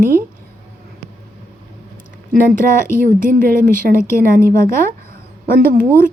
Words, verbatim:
ನಂತರ ಈ ಉದ್ದಿನ ಬೇಳೆ ಮಿಶ್ರಣಕ್ಕೆ ನಾನಿವಾಗ ಒಂದು ಮೂರು